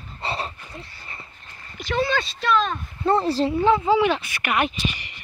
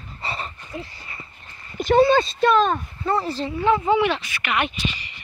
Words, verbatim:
It's almost dark. No, it isn't. Nothing wrong with that sky.